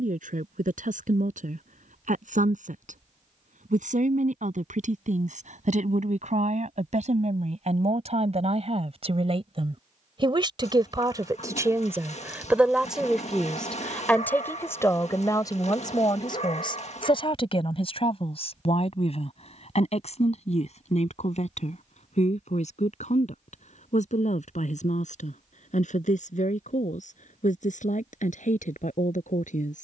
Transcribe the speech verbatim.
trip with a Tuscan motto, at sunset, with so many other pretty things that it would require a better memory and more time than I have to relate them. He wished to give part of it to Cienzo, but the latter refused, and taking his dog and mounting once more on his horse, set out again on his travels. Wide River, an excellent youth named Corvetto, who, for his good conduct, was beloved by his master, and for this very cause was disliked and hated by all the courtiers.